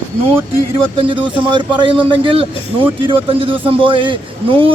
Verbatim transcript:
നൂറ്റി ഇരുപത്തഞ്ച് ദിവസം അവർ പറയുന്നുണ്ടെങ്കിൽ നൂറ്റി ഇരുപത്തഞ്ച് ദിവസം പോയി നൂറ്